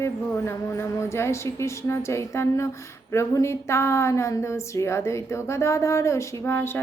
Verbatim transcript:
নমো নমো। জয় শ্রীকৃষ্ণ চৈতন্য প্রভু নিত্যানন্দ শ্রী অদ্বৈত গদাধর শিবাসাদি